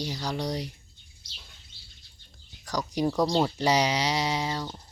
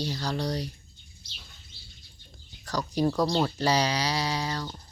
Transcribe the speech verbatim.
ให้เขาเลยเขากินก็หมดแล้ว